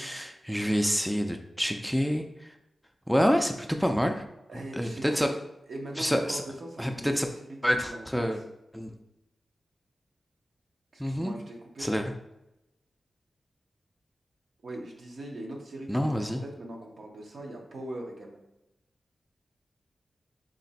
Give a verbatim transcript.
Je vais essayer de checker. Ouais, ouais, c'est plutôt pas mal. Et Euh, peut-être ça, sinon, et maintenant que ça, tu es en ça- Bretagne, ouais, peut-être ça c'est c'est peut être. quoi? euh, Excuse-moi, je mhm. t'ai Ça coupé. doit- Oui, je disais, il y a une autre série qui me Non, vient en vas-y. tête maintenant qu'on parle de ça, il y a Power également.